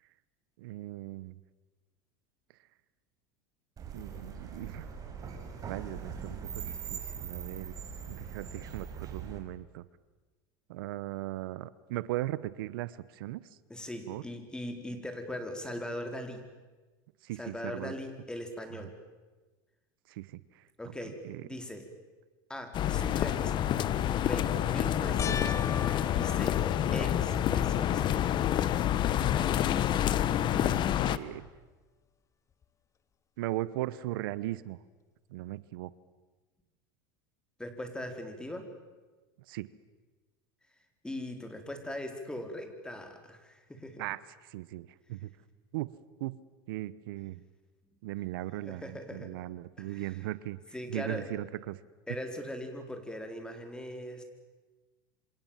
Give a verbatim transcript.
Mm, y rayos, está un poco difícil. A ver, deja- déjame acuerdo un momento. Ah, ¿me puedes repetir las opciones? Sí, Por y, y, y te recuerdo, Salvador Dalí. sí, sí, Salvador Salvador. Dalí, el Ajá, español. sí, sí. Ok, Ok. eh, dice A. Sócrates. B. mil trescientos. C. Eros. Cinco. eh, Me voy por surrealismo. No me equivoco. Respuesta definitiva. Sí. Y tu respuesta es correcta. Ah, sí, sí, sí. Uf, uf, qué, qué de milagro la, la, la tuve bien, porque Sí, me iba a claro, decir otra cosa. era el surrealismo porque eran imágenes